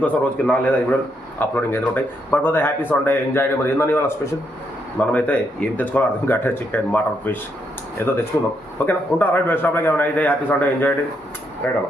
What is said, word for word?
కోసం రోజుకి నాలుగు లేదా ఐదు అప్లోడింగ్ ఏదో ఉంటాయి. బట్ పోతే హ్యాపీ సండే ఎంజాయ్. మరి ఏందని వాళ్ళ స్పెషల్ మనమైతే ఏం తెచ్చుకోవాలి అర్థం కాటే చికెన్ మటన్ ఫిష్ ఏదో తెచ్చుకుందాం. ఓకేనా, ఉంటా రైట్. షాప్లోకి ఏమైనా అయితే హ్యాపీ సండే ఎంజాయ్ రైట్ అలా.